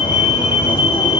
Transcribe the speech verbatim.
(no speech)